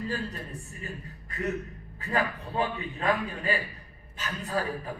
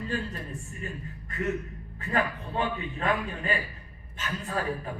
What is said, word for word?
일 년 전에 쓰인 그 그냥 고등학교 일 학년에 반사됐다고.